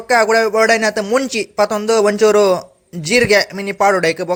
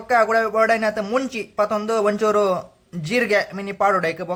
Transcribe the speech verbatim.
ಬೊಕ್ಕ ಕೂಡ ಬೋಡೈನ ಮುಂಚಿ ಪತ್ತೊಂದು ಒಂಚೂರು ಜೀರಿಗೆ ಮಿನಿ ಪಾಡುಡೈಕ್